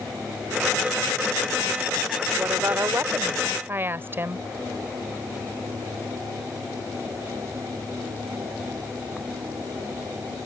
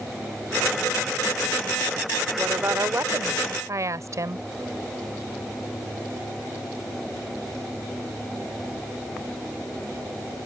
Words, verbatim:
What about our weapons? I asked him.